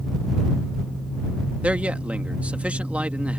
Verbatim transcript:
There yet lingered sufficient light in the